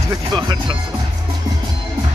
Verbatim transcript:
Qué barro.